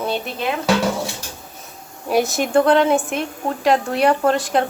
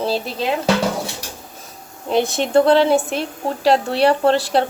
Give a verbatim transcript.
এদিকে এই সিদ্ধ করে নিছি, কুটটা ধুইয়া পরিষ্কার